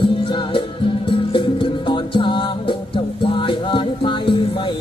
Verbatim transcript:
ใจตอนเช้าเจ้าควายหายไปไม่